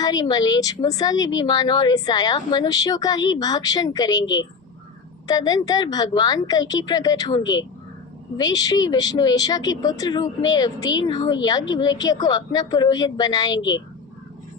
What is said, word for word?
हरी मलेच, मुसाले विमान और ईसाया मनुष्यों का ही भक्षण करेंगे। तदंतर भगवान कल्कि प्रकट होंगे। वे श्री विष्णु ऐशा के पुत्र रूप में अवतीर्ण हो याज्ञवल्क्य को अपना पुरोहित बनाएंगे।